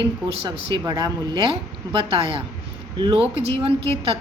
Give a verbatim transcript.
को सबसे बड़ा मूल्य बताया। लोक जीवन के तत्व